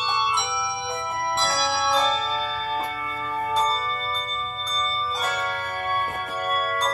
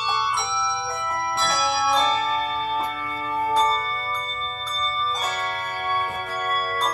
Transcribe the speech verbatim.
(no speech)